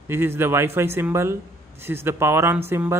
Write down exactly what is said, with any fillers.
This is the Wi-Fi symbol. This is the power on symbol.